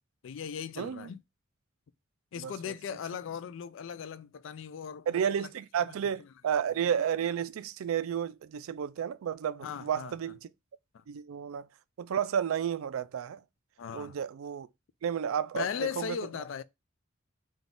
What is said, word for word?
भैया यही चल रहा है। इसको देख के अलग और लोग अलग अलग पता नहीं वो और रियलिस्टिक एक्चुअली रियलिस्टिक सिनेरियो जिसे बोलते हैं ना, मतलब हाँ, वास्तविक चीजें हाँ, होना वो थोड़ा सा नहीं हो रहता है। हाँ, वो ज, वो में आप पहले सही होता था।